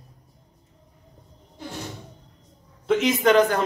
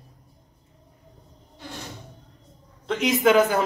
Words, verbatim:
तो इस तरह से हम